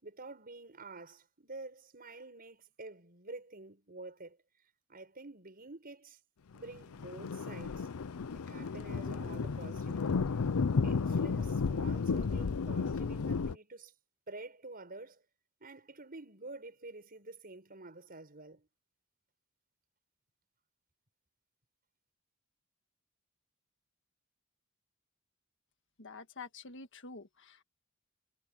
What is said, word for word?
without being asked. Their smile makes everything worth it. I think being kids bring both sides, the happiness and all the positivity. It's like a small circle of positivity that we need to spread to others, and it would be good if we receive the same from others as well. That's actually true.